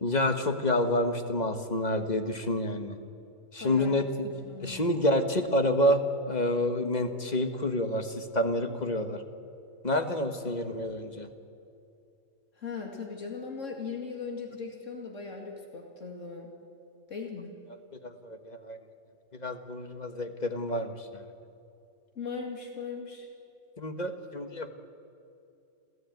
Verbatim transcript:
Ya çok yalvarmıştım alsınlar diye düşün yani. Şimdi net Hayaleti e uçurmuş. şimdi gerçek araba e, men- şeyi kuruyorlar, sistemleri kuruyorlar. Nereden olsun yirmi yıl önce? Ha tabii canım ama yirmi yıl önce direksiyon da bayağı lüks baktığın zaman. Değil mi? Biraz, biraz öyle aynen yani. Biraz burjuva zevklerim varmış yani benim. Varmış varmış. Şimdi şimdi yap